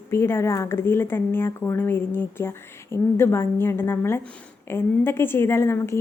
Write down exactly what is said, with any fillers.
കുപ്പിയുടെ ഒരു ആകൃതിയിൽ തന്നെ ആ കൂണ് വിരിഞ്ഞേക്കുക. എന്ത് ഭംഗിയുണ്ട്. നമ്മൾ എന്തൊക്കെ ചെയ്താലും നമുക്ക്